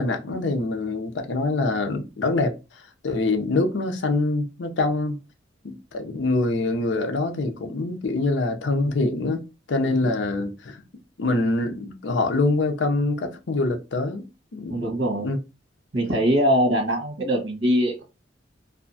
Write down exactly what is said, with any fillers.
Đà Nẵng thì mình phải nói là rất đẹp, tại vì nước nó xanh nó trong. Tại người người ở đó thì cũng kiểu như là thân thiện á, cho nên là mình họ luôn welcome các khách du lịch tới. Đúng rồi, Ừ. mình thấy ờ, Đà Nẵng cái đợt mình đi